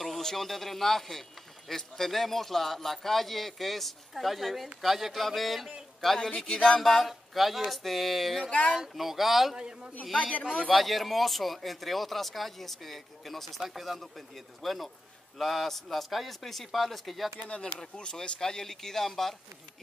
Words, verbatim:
Introducción de drenaje. Es, tenemos la, la calle que es calle, calle Clavel, calle Liquidambar, calle este, Nogal, Nogal y, y, Valle y Valle Hermoso, entre otras calles que, que nos están quedando pendientes. Bueno, las, las calles principales que ya tienen el recurso es calle Liquidambar